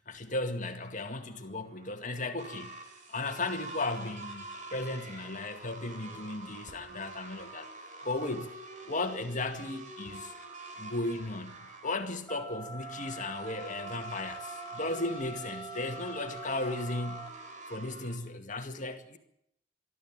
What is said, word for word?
And she tells me like, okay, I want you to work with us. And it's like, okay, I understand the people have been present in my life, helping me doing this and that and all of that. But wait, what exactly is going on? All this talk of witches and uh, vampires doesn't make sense. There is no logical reason for these things to exist. And she's like,